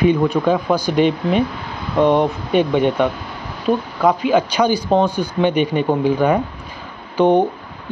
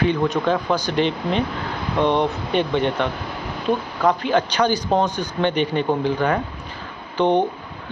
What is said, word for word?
Feel हो चुका है फर्स्ट डे में एक बजे तक। तो काफ़ी अच्छा रिस्पांस इसमें देखने को मिल रहा है। तो